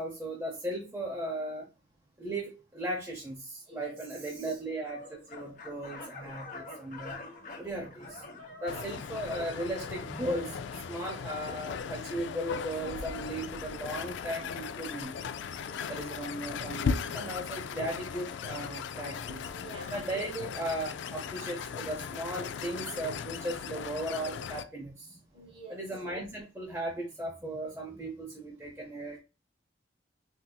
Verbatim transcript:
Also, the self uh, relief relaxations, life and regularly access your goals, habits, and uh, priorities. The self uh, realistic goals, small uh, achievable goals, and lead to the long term improvement. That is one, uh, one message. And also gratitude uh, practice. The daily uh, appreciates to the small things uh, boosts the overall happiness. That is a Yes. mindsetful habits of uh, some people who will take an